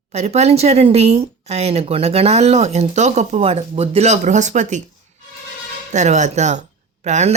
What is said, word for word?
పరిపాలించాడండి. ఆయన గుణగణాల్లో ఎంతో గొప్పవాడు. బుద్ధిలో బృహస్పతి, తర్వాత ప్రాణ